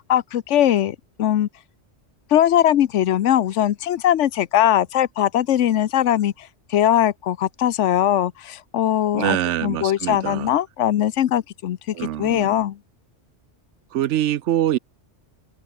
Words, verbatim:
아 그게 좀 그런 사람이 되려면 우선 칭찬을 제가 잘 받아들이는 사람이 되어야 할 것 같아서요. 어 '아직 네 좀 멀지 맞습니다. 않았나?'라는 생각이 좀 들기도 음. 해요. 그리고 이